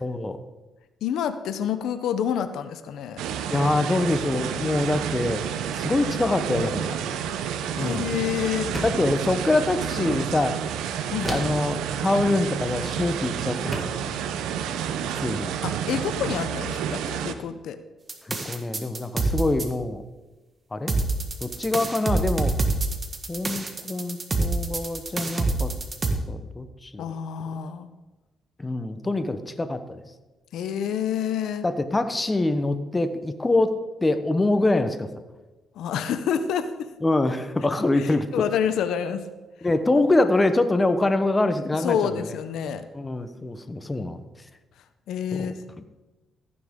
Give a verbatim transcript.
そ今ってその空港どうなったんですかね。う。いやー、どうでしょう。もうだって、すごい近かったよ、だから。うん。へえ。だって、そっからタクシーさ、うん。あの、カオルンとかがシューって行っちゃったの。普通に。あ、え、どこにあったんですか空港って。ここね、でもなんかすごいもう、あれどっち側かなでも、香港島側じゃなかった。どっちだっあけうん、とにかく近かったです。あ。へだってえ。タクシー乗って行こうって思うぐらいの近さ。あ、うん、わかる言ってるけわど。かります、わかります。で、遠くだとね、ちょっとね、お金もかかるしって考えちゃそうですようとね。ね。うん、そうそう、そうなの。そう。えー、